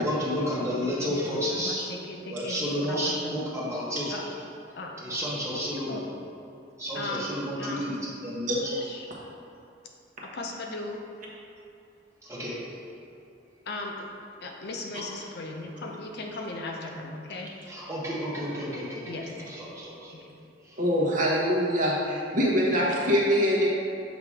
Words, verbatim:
I want to look at the little foxes where Solomon spoke about it in Songs of Solomon. Songs of Solomon look at the little. Okay. Um, uh, Miss Grace is praying. You, come, you can come in after her, okay? Okay, okay, okay, okay. okay. Yes. Oh, hallelujah. We will not fear the enemy.